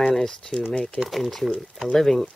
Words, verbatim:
plan is to make it into a living